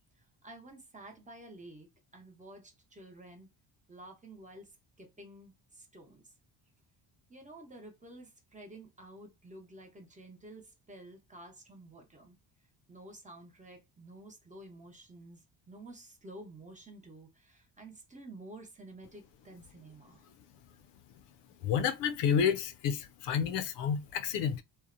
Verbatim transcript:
I once sat by a lake and watched children laughing while skipping stones. You know, the ripples spreading out looked like a gentle spell cast on water. No soundtrack, no slow emotions, no slow motion too, and still more cinematic than cinema. One of my favorites is finding a song accident.